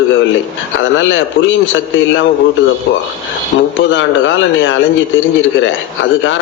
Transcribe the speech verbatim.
இருக்கவில்லை. அதனால புரியும் சக்தி இல்லாம போயிட்டுதப்போ முப்பது ஆண்டு காலம் நீ அலைஞ்சி தெரிஞ்சிருக்கிற. அது காரணம்